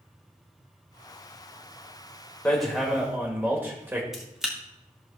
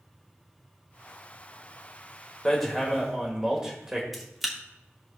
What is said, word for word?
Sledgehammer on mulch, take